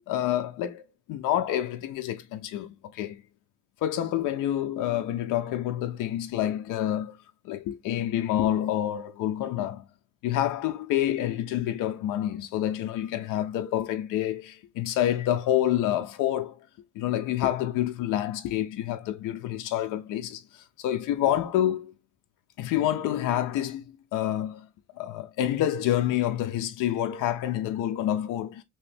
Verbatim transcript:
uh, like not everything is expensive. Okay, for example, when you uh, when you talk about the things like uh, like A M B Mall or Golconda, you have to pay a little bit of money so that you know you can have the perfect day inside the whole uh, fort. You know, like you have the beautiful landscapes, you have the beautiful historical places. So if you want to if you want to have this uh, uh, endless journey of the history what happened in the Golconda Fort,